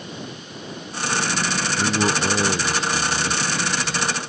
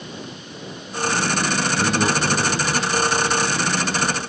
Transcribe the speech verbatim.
We will, uh,